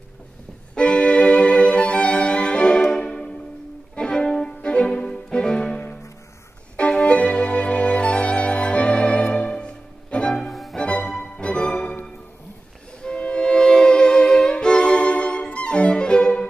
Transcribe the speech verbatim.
(no speech)